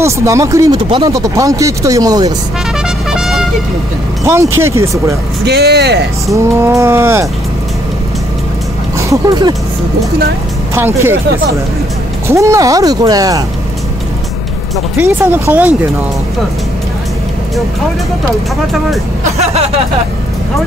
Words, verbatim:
生クリームとバナナとパンケーキというものです。パンケーキ持ってんの？パンケーキですよこれ。すげえ。すごい。これすごくない？パンケーキですこれ。こんなんあるこれ。なんか店員さんが可愛いんだよな。そうです。でも香り方はたまたまです。